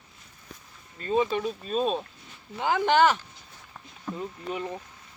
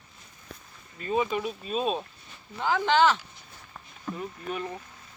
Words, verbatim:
પીવો થોડું પીવો. ના ના થોડું પીવો લો.